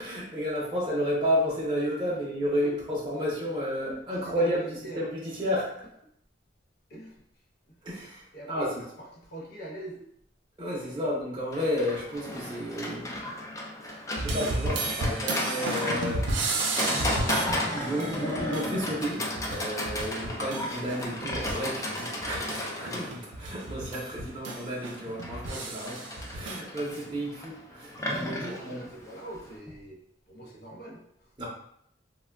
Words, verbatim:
Regarde, la France, elle n'aurait pas avancé d'un iota, mais il y aurait eu une transformation euh, incroyable du système judiciaire. Et après, ah, c'est parti tranquille, à l'aise. Ouais, c'est ça. Donc en vrai, je pense que c'est. Je sais pas, c'est vrai. Ils ont fait sauter. Je ne pas qu'il a des trucs avec l'ancien président condamné, tu vois. Franchement, c'est la honte. C'est pays fou. Pour moi, c'est normal. Non.